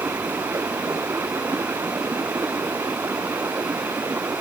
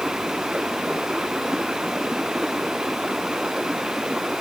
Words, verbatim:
(no speech)